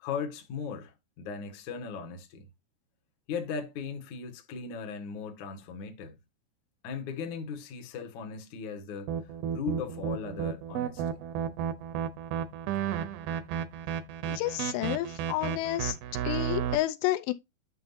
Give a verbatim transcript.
hurts more than external honesty. Yet that pain feels cleaner and more transformative. I am beginning to see self honesty as the root of all other honesty. Yes, self honesty is the